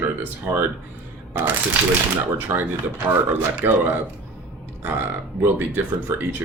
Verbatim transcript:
or this hard uh, situation that we're trying to depart or let go of uh, will be different for each of